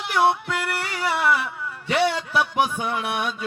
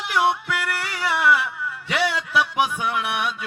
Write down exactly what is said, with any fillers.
जे तपसणा